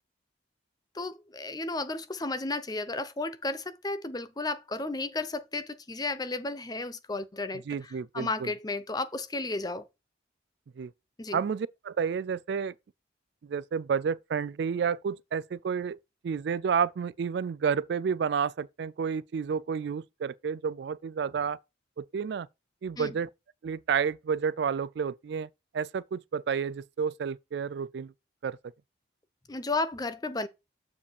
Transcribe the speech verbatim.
तो you know अगर उसको समझना चाहिए, अगर अफ़ोर्ड कर सकते हैं तो बिल्कुल आप करो, नहीं कर सकते तो चीज़ें अवेलेबल है उसके अल्टरनेट जी, जी, अ, बिल्कुल। मार्केट में, तो आप उसके लिए जाओ। जी। आप जी। मुझे बताइए जैसे जैसे बजट फ्रेंडली या कुछ ऐसी कोई चीज़ें जो आप म इवन घर पे भी बना सकते हैं कोई चीज़ों को यूज़ करके जो बहुत ही ज़्यादा होती है ना कि हुँ। बजट फ्रेंडली टाइट बजट वालों के लिए होती हैं। ऐसा कुछ बताइए जिससे वो सेल्फ केयर रूटीन कर सकें? जो आप घर पे बन